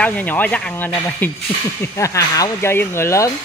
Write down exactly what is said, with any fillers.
Tao nhỏ nhỏ chắc ăn anh em ơi. Không có chơi với người lớn.